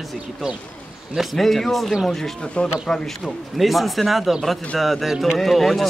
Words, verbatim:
I to. Ne, ne i ovdje možeš to da praviš to. Nisam Ma... se nadao, brate, da, da je to ne, to.